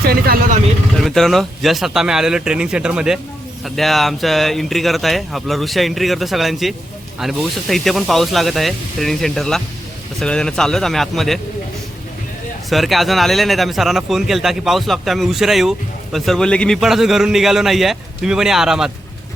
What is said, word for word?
चाललो आम्ही. तर मित्रांनो जस्ट आता आम्ही आलेलो ट्रेनिंग सेंटरमध्ये. सध्या आमचं एंट्री करत आहे, आपला ऋषा एंट्री करतो सगळ्यांची. आणि बघू शकता इथे पण पाऊस लागत आहे ट्रेनिंग सेंटरला. तर सगळेजण चाललो आहेत आम्ही आतमध्ये. सर काय अजून आलेले नाहीत. आम्ही सरांना फोन केला की पाऊस लागतो, आम्ही उशिरा येऊ. पण सर बोलले की मी पण अजून घरून निघालो नाही आहे, तुम्ही पण या आरामात.